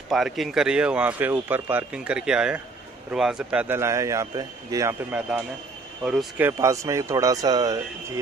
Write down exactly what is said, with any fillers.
Parking करी है वहाँ पे, ऊपर पार्किंग करके आए और वहाँ से पैदल आए यहाँ पे। ये यहाँ पे मैदान है और उसके पास में ही थोड़ा सा